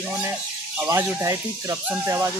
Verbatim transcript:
उन्होंने आवाज़ उठाई थी, करप्शन पे आवाज़